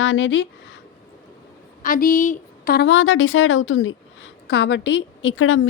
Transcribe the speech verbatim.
అనేది అది తర్వాత డిసైడ్ అవుతుంది. కాబట్టి ఇక్కడ